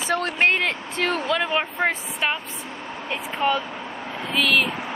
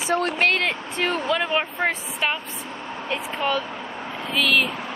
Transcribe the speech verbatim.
So we made it to one of our first stops. It's called the